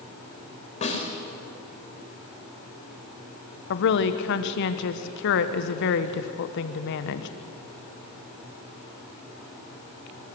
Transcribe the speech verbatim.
A really conscientious curate is a very difficult thing to manage.